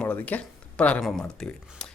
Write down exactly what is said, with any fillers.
ಮಾಡೋದಕ್ಕೆ ಪ್ರಾರಂಭ ಮಾಡ್ತೀವಿ.